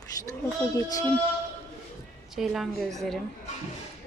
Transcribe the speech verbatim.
Şu tarafa geçeyim. Ceylan gözlerim.